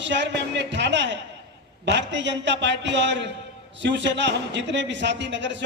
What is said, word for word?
शहर में हमने ठाना है, भारतीय जनता पार्टी और शिवसेना, हम जितने भी साथी नगर से